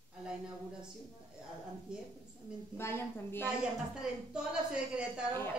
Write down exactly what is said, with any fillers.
a la inauguración, a, a antier precisamente. Vayan también. Vayan, va a estar en toda la ciudad de Querétaro. Eh,